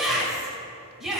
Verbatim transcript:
Yes!